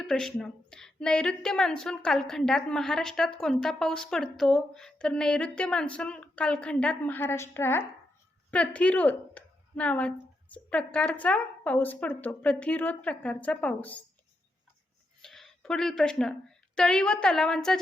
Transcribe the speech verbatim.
प्रश्न, नैऋत्य मान्सून कालखंडात महाराष्ट्रात कोणता पाऊस पडतो? तर नैऋत्य मान्सून कालखंडात महाराष्ट्रात प्रतिरोध नावाचा प्रकारचा पाऊस पडतो. प्रतिरोध प्रकारचा पाऊस. पुढील प्रश्न, तळी व तलावांचा